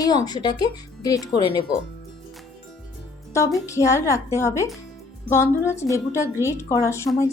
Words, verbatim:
এই অংশটাকে গ্রেট করে নেব। তবে খেয়াল রাখতে হবে গন্ধরাজ লেবুটা গ্রেট করার সময়